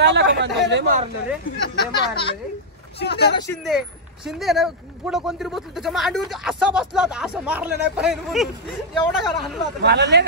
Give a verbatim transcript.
लय मारलं रे लय मारलं रे शिंदे ना शिंदे शिंदे ना पुढं कोणतरी बसलं त्याच्या मांडीवरती असा बसला असं मारलं नाही पाहिजे म्हणून एवढा घाला हल्ला मला